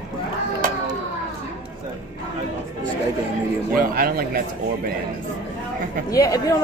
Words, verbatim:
This guy getting medium well. I don't like nuts or bananas. Yeah, if you don't